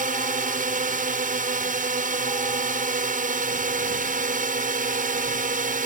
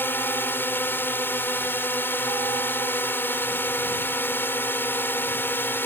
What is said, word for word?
(no speech)